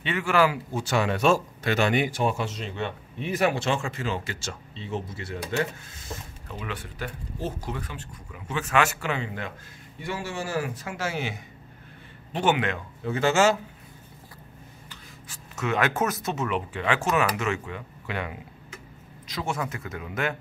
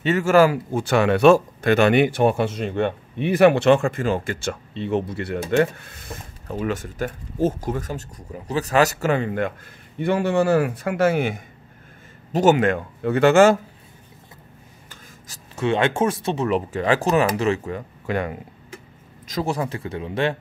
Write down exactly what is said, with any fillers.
일 그램 오차 안에서 대단히 정확한 수준이고요. 이 이상 뭐 정확할 필요는 없겠죠. 이거 무게제한데 올렸을 때 오 구백삼십구 그램, 구백사십 그램입니다. 이 정도면은 상당히 무겁네요. 여기다가 그 알코올 스토브를 넣어볼게요. 알코올은 안 들어있고요. 그냥 출고 상태 그대로인데